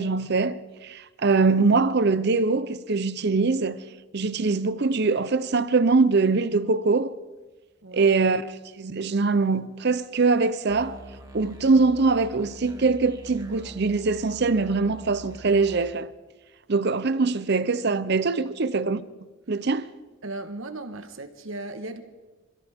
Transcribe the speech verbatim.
j'en fais. Euh, moi, pour le déo, qu'est-ce que j'utilise? J'utilise beaucoup du, en fait, simplement de l'huile de coco. Ouais. Et euh, j'utilise généralement presque que avec ça, ou de temps en temps avec aussi quelques petites gouttes d'huiles essentielles, mais vraiment de façon très légère. Donc, en fait, moi, je fais que ça. Mais toi, du coup, tu le fais comment? Le tien? Alors, moi, dans ma recette, il y a, il y a